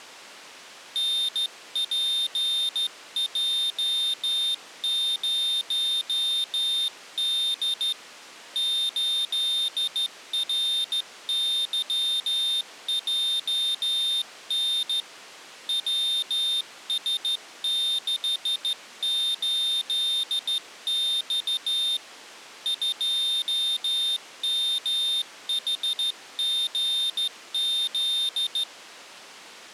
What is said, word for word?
(no speech)